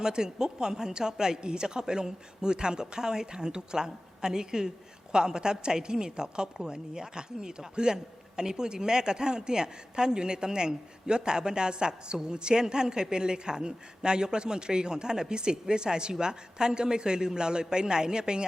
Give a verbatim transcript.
มาถึงปุ๊บพรพันธ์ชอบไรอีจะเข้าไปลงมือทำกับข้าวให้ทานทุกครั้งอันนี้คือความประทับใจที่มีต่อครอบครัวนี้ค่ะที่มีต่อเพื่อนอันนี้พูดจริงแม้กระทั่งเนี่ยท่านอยู่ในตำแหน่งยศถาบรรดาศักดิ์สูงเช่นท่านเคยเป็นเลขานายกรัฐมนตรีของท่านอภิสิทธิ์เวชชาชีวะท่านก็ไม่เคยลืมเราเลยไปไหนเนี่ยไป